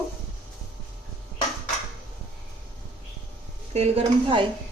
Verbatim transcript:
તેલ ગરમ થાય